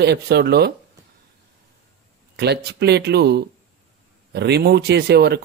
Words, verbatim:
ఎపిసోడ్లో క్లచ్ ప్లేట్లు రిమూవ్ చేసే వరకు